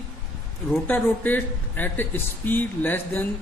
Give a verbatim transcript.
rotor rotates at a speed less than